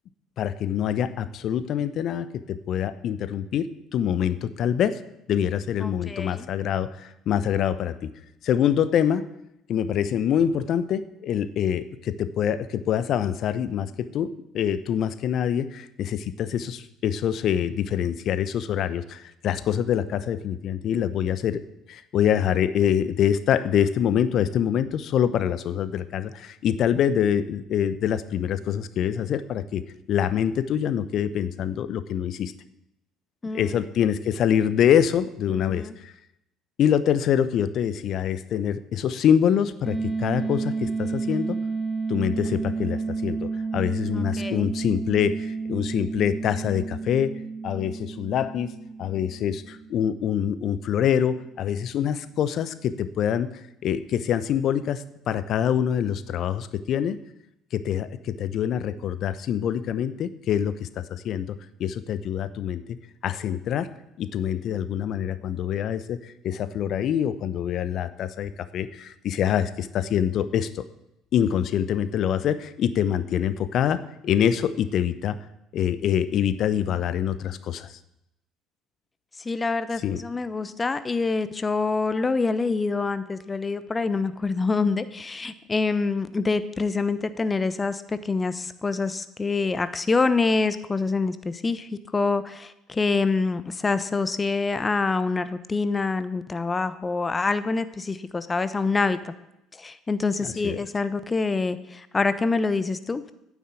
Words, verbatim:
para que no haya absolutamente nada que te pueda interrumpir tu momento, tal vez debiera ser el momento más Okey. sagrado más sagrado para ti. Segundo tema, que me parece muy importante, el, eh, que te pueda que puedas avanzar y más que tú, eh, tú más que nadie necesitas esos esos, eh, diferenciar esos horarios. Las cosas de la casa definitivamente y las voy a hacer voy a dejar, eh, de esta de este momento a este momento solo para las cosas de la casa y tal vez de, eh, de las primeras cosas que debes hacer para que la mente tuya no quede pensando lo que no hiciste. Eso Mm, tienes que salir de eso de una vez. ujú. Y lo tercero que yo te decía es tener esos símbolos para que cada cosa que estás haciendo, tu mente sepa que la está haciendo. A veces unas Okey. un simple un simple taza de café, a veces un lápiz, a veces un un un florero, a veces unas cosas que te puedan, eh, que sean simbólicas para cada uno de los trabajos que tiene, que te que te ayuden a recordar simbólicamente qué es lo que estás haciendo, y eso te ayuda a tu mente a centrar, y tu mente de alguna manera cuando vea ese esa flor ahí o cuando vea la taza de café, dice: "Ah, es que está haciendo esto". Inconscientemente lo va a hacer y te mantiene enfocada en eso y te evita, eh eh, evita divagar en otras cosas. Sí, la verdad es que eso Sí. me gusta y de hecho lo había leído antes, lo he leído por ahí, no me acuerdo dónde, em, de precisamente tener esas pequeñas cosas que, acciones, cosas en específico, que mm, se asocie a una rutina, a algún trabajo, a algo en específico, ¿sabes? A un hábito. Entonces Así sí, es es. algo que ahora que me lo dices tú.